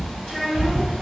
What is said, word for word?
terminal